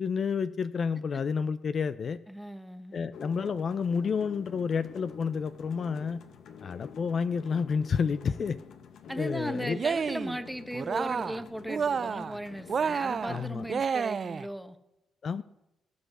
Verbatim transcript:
ன்னு வச்சிருக்கிறாங்க போல. அது நம்மளுக்கு தெரியாது. அ அ. நம்மளால வாங்க முடியுன்ற ஒரு இடத்துல போனதுக்கு அப்புறமா, "அட போ வாங்கிர்லாம்" அப்படின்னு சொல்லிட்டு அ அதுதான் அந்த கழுத்துல ஏய்! மாட்டிக்கிட்டு புறா! போற இடத்துலலாம் ஃபோட்டோ ஊவா! எடுத்துட்டு போவாங்க ஃபாரினர்ஸ். வா! அத பார்த்து ஆமா. ரொம்ப ஏ! இன்ஸ்பயர் ஆயிருக்கீங்களோ? ஆம்.